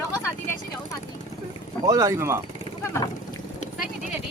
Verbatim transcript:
我啥地嘞？是聊啥地？我啥地嘛？我干嘛？